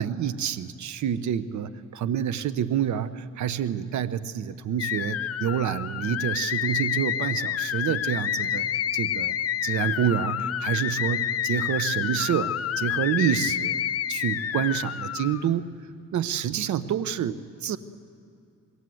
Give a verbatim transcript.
一起去这个旁边的湿地公园儿，还是你带着自己的同学游览离这市中心只有半小时的这样子的这个自然公园儿，还是说结合神社、结合历史去观赏的京都，那实际上都是自